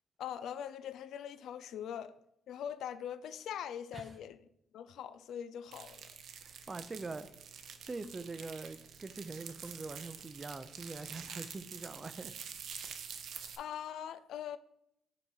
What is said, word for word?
哦，老板就给他扔了一条蛇，然后打嗝被吓一下也能好，所以就好了。哇，这个这次这个跟之前这个风格完全不一样，听起来像财经剧场哎。啊，呃。